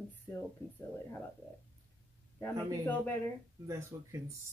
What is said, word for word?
Conceal, conceal it. How about that? That make I mean, you feel better? That's what conceal.